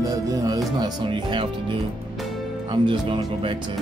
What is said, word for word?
That, you know, it's not something you have to do. I'm just gonna go back to